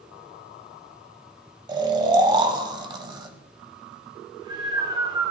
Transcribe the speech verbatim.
(no speech)